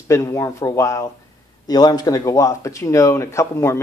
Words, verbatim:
it's been warm for a while, the alarm's going to go off, but you know in a couple more minutes